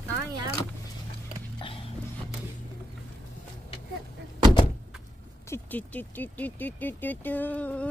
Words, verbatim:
I am. Do, do, do, do, do, do, do, do.